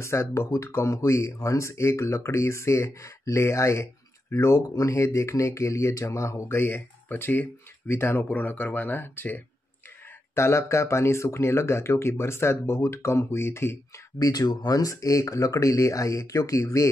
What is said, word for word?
बरसात बहुत कम हुई। हंस एक लकड़ी से ले आए। लोग उन्हें देखने के लिए जमा हो गए। पछी विधानों पूर्ण करवाना छे। तालाब का पानी सूखने लगा क्योंकि बरसात बहुत कम हुई थी। बीजू, हंस एक लकड़ी ले आए क्योंकि वे